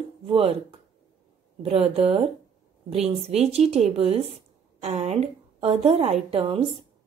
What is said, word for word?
work. Brother brings vegetables and other items